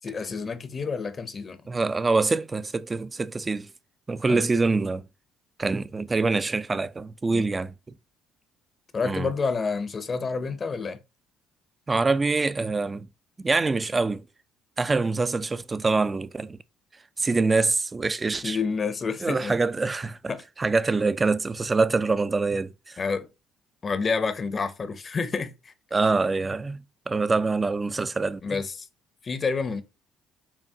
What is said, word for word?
سي- سيزونات كتير ولا كام سيزون اصلا؟ ه- هو ستة ستة ستة سيزون، وكل حلو. سيزون كان تقريبا عشرين حلقة كده، طويل يعني. اتفرجت مم. برضو على مسلسلات عربي انت ولا ايه؟ عربي آم، يعني مش قوي. آخر مسلسل شفته طبعا كان سيد الناس وإيش سيد إيش الناس و- الحاجات الحاجات اللي كانت المسلسلات الرمضانية دي. آه، وقبليها بقى كان جعفر اه يعني بتابع على المسلسلات دي. بس في تقريبا